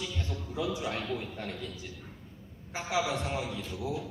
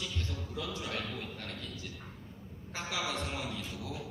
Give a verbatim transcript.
계속 그런 줄 알고 있다는 게 이제 깝깝한 상황이고